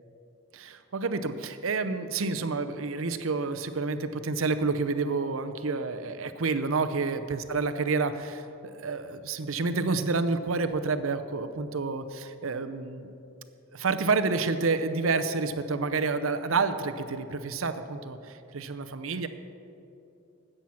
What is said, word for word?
Ho capito. Ehm, sì, insomma, il rischio sicuramente potenziale, quello che vedevo anch'io è è quello, no, che pensare alla carriera, ehm, semplicemente considerando il cuore potrebbe acco appunto, ehm, farti fare delle scelte diverse rispetto magari ad ad altre che ti eri prefissata, appunto crescere una famiglia